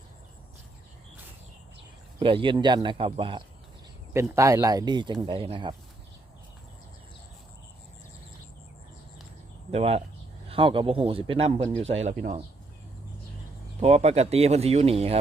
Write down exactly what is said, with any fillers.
เพื่อยืนยันนะครับว่าเป็นใต้ลายดีจังใดนะครับแต่ว่าเฮากับบ่ฮู้สิไปนำเพิ่นอยู่ไสล่ะพี่น้องเพราะว่าปกติเพิ่นสิอยู่นี่ครับ